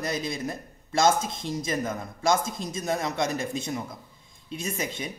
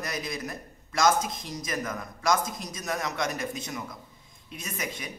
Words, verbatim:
അതിൽ വരുന്ന plastic hinge എന്താണെന്നാണ്. പ്ലാസ്റ്റിക് ഹിഞ്ച് എന്താണെന്ന് നമുക്ക് അതിൻ്റെ ഡെഫിനിഷൻ നോക്കാം. It is A section